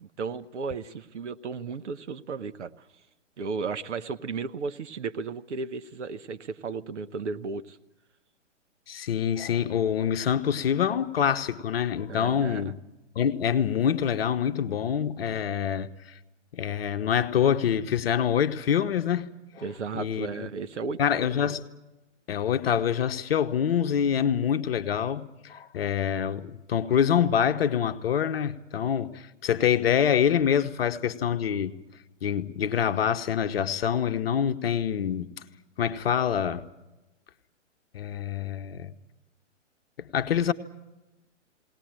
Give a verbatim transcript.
Então, pô, esse filme eu tô muito ansioso pra ver, cara. Eu acho que vai ser o primeiro que eu vou assistir. Depois eu vou querer ver esses, esse aí que você falou também, o Thunderbolts. Sim, sim. O Missão Impossível é um clássico, né? É, Então, é, é muito legal, muito bom. É, é, não é à toa que fizeram oito filmes, né? exato. E, É, esse é o cara, eu oitavo já. já. É o oitavo, eu já assisti alguns e é muito legal. É, o Tom Cruise é um baita de um ator, né? Então, pra você ter ideia, ele mesmo faz questão de, de, de gravar cenas de ação. Ele não tem. Como é que fala? Aqueles